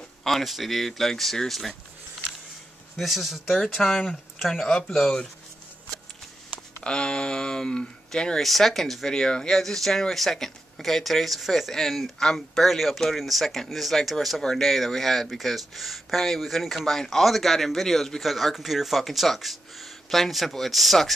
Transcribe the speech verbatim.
Honestly, dude, like, seriously. This is the third time trying to upload um, January second's video. Yeah, this is January second. Okay, today's the fifth, and I'm barely uploading the second. This is like the rest of our day that we had, because apparently we couldn't combine all the goddamn videos because our computer fucking sucks. Plain and simple, it sucks.